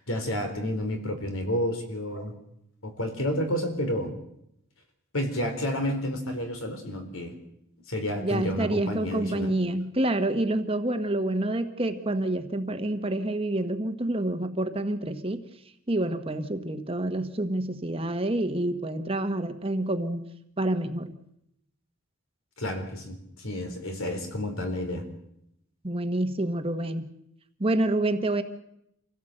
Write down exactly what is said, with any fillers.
ya sea teniendo mi propio negocio o cualquier otra cosa, pero pues ya claramente no estaría yo solo, sino que sería, Ya tendría una estarías con compañía adicional. compañía, claro, y los dos, bueno, lo bueno de que cuando ya estén pa- en pareja y viviendo juntos, los dos aportan entre sí y bueno, pueden suplir todas las- sus necesidades y, y pueden trabajar en común para mejor. Claro que sí, sí, es, esa es como tal la idea. Buenísimo, Rubén. Bueno, Rubén, te voy